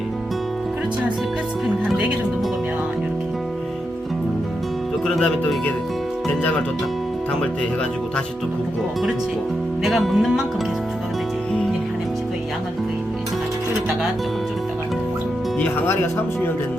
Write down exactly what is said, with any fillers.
그렇지, 한 페스펜 한 네 개 정도 먹으면 이렇게. 음. 또 그런 다음에 또 이게 된장을 또 딱 담을 때 해가지고 다시 또 붓고. 그렇지. 붓고. 내가 먹는 만큼 계속 추가가 되지. 음. 한 음식 거의 양은 거의 줄였다가 조금 줄였다가. 이 항아리가 삼십 년 된